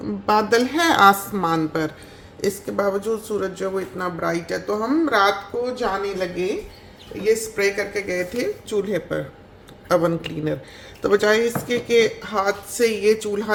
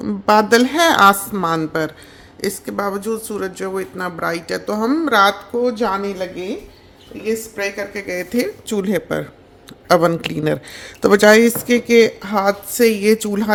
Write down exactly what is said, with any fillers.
बादल है आसमान पर, इसके बावजूद सूरज जो वो इतना ब्राइट है। तो हम रात को जाने लगे, ये स्प्रे करके गए थे चूल्हे पर, ओवन क्लीनर। तो बजाय इसके कि हाथ से ये चूल्हा